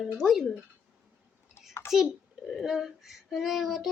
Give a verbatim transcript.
Возьму. Ці вони готові.